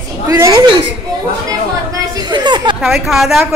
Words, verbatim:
তুই দেখেছিস? সবাই খাওয়া দাওয়া